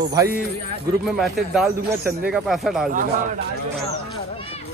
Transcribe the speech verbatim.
तो भाई ग्रुप में मैसेज डाल दूंगा, चंदे का पैसा डाल देना।